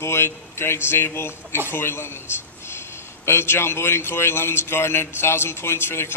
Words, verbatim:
Boyd, Greg Zabel, and Corey Lemons. Both John Boyd and Corey Lemons garnered one thousand points for their